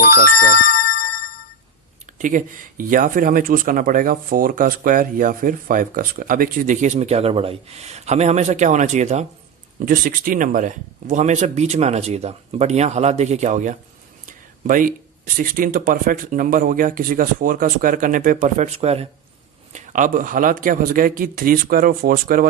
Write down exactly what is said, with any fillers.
का स्क्वायर, ठीक है, या फिर हमें चूज करना पड़ेगा फोर का स्क्वायर या फिर फाइव का स्क्वायर। अब एक चीज देखिए इसमें क्या गड़बड़ आई, हमें हमेशा क्या होना चाहिए था, जो सिक्सटीन नंबर है वो हमेशा बीच में आना चाहिए था, बट यहाँ हालात देखिए क्या हो गया भाई, सिक्सटीन तो परफेक्ट नंबर हो गया, किसी का फोर का स्क्वायर करने पे परफेक्ट स्क्वायर है। अब हालात क्या फंस गए कि थ्री स्क्वायर और फोर स्क्वायर